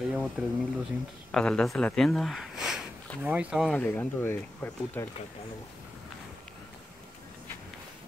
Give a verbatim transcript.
Yo llevo tres mil doscientos. ¿Asaltaste la tienda? No, ahí estaban alegando de fue puta del catálogo.